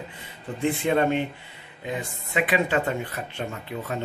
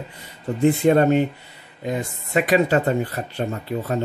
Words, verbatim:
তো দিস ইয়ার আমি সেকেন্ডটাতে আমি খাটরা মাখি ওখানে